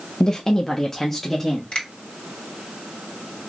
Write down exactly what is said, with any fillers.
and if anybody attempts to get in,